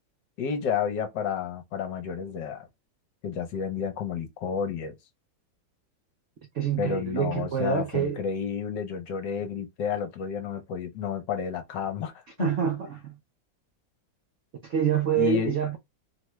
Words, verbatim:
Y ya había para, para mayores de edad, que ya sí vendían como licor y eso. Es que es Pero increíble no, que o sea, pueda fue que... increíble, yo lloré, grité, al otro día no me podía, no me paré de la cama. Es que ella fue, Y ella